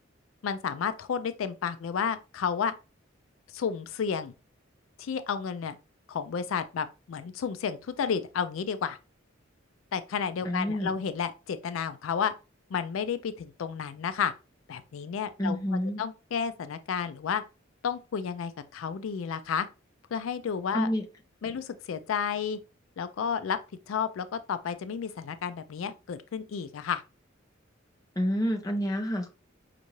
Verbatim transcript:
มันสามารถโทษได้เต็มปากเลยว่าเขาอะสุ่มเสี่ยงที่เอาเงินเนี่ยของบริษัทแบบเหมือนสุ่มเสี่ยงทุจริตเอางี้ดีกว่าแต่ขณะเดียวอืกันเรามเห็นแหละเจตนาของเขาอะมันไม่ได้ไปถึงตรงนั้นน่ะค่ะแบบนี้เนี่ยเราอือฮึ ควรจะต้องแก้สถานการณ์หรือว่าต้องคุยยังไงกับเขาดีล่ะคะเพื่อให้ดูว่าอันนี้ไม่รู้สึกเสียใจแล้วก็รับผิดชอบแล้วก็ต่อไปจะไม่มีสถานการณ์แบบเนี้ยเกิดขึ้นอีกอะค่ะอืมอันเนี้ยค่ะ